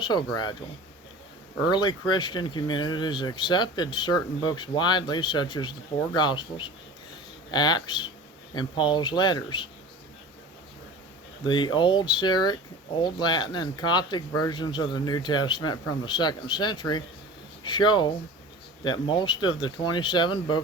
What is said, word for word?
also gradual. Early Christian communities accepted certain books widely, such as the four Gospels, Acts, and Paul's letters. The Old Syriac, Old Latin, and Coptic versions of the New Testament from the second century show that most of the twenty-seven books